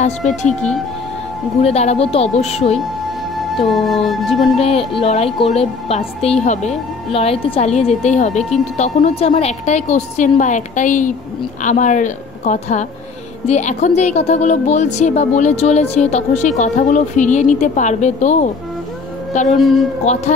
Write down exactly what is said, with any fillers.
আসবে ঠিকই, ঘুরে দাঁড়াবো তো অবশ্যই। তো জীবনে লড়াই করে বাঁচতেই হবে, লড়াই তো চালিয়ে যেতেই হবে। কিন্তু তখন হচ্ছে আমার একটাই কোশ্চেন বা একটাই আমার কথা, যে এখন যে এই কথাগুলো বলছে বা বলে চলেছে তখন সেই কথাগুলো ফিরিয়ে নিতে পারবে তো? কারণ কথা